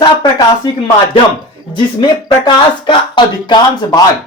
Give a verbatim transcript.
सप्रकाशिक माध्यम जिसमें प्रकाश का अधिकांश भाग